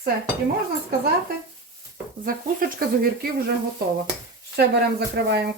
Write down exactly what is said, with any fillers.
Все. І можна сказати, закусочка з огірків вже готова. Ще беремо, закриваємо